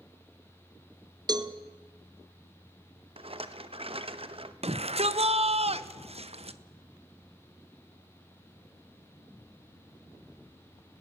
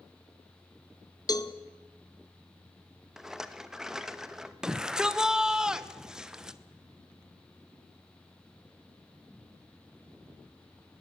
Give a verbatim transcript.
Come on!